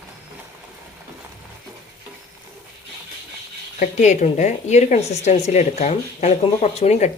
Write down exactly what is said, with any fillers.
കട്ടിയായിട്ടുണ്ട്. ഈ ഒരു കൺസിസ്റ്റൻസിയിൽ എടുക്കാം. തണുക്കുമ്പോൾ കുറച്ചുകൂടി കട്ടി